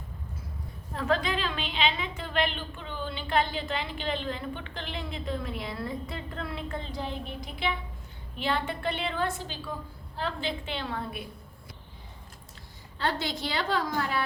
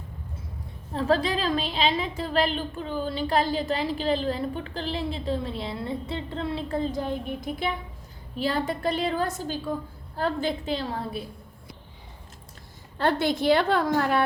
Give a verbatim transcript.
अब अगर हमें nth वैल्यू निकाल लिया तो n की वैल्यू n पुट कर लेंगे तो मेरी nth टर्म निकल जाएगी। ठीक है, यहाँ तक क्लियर हुआ सभी को। अब देखते हैं हम आगे। अब देखिए, अब हमारा